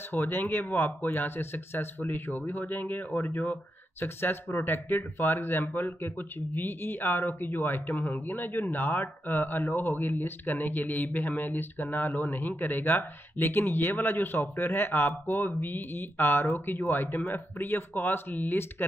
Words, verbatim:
हो जाएंगे वो आपको यहाँ से सक्सेसफुली शो भी हो जाएंगे। और जो सक्सेस प्रोटेक्टेड फॉर एग्जांपल के कुछ वी ई आर ओ की जो आइटम होंगी ना, जो नॉट अलो होगी लिस्ट करने के लिए, ईबे हमें लिस्ट करना अलो नहीं करेगा, लेकिन ये वाला जो सॉफ्टवेयर है आपको वी ई आर ओ की जो आइटम है फ्री ऑफ कॉस्ट लिस्ट कर